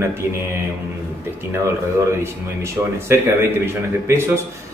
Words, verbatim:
Tiene un destinado alrededor de diecinueve millones, cerca de veinte millones de pesos.